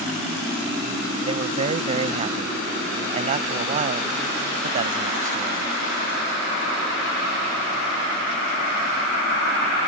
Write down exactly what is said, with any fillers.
They were very, very happy, and after a while but that is another story.